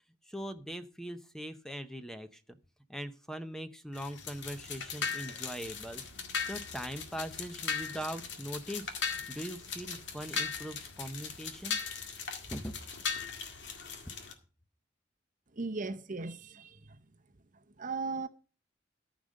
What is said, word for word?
so they feel safe and relaxed, and fun makes long conversation enjoyable. So time passes without notice. Do you feel fun improves communication? Yes, yes. Uh,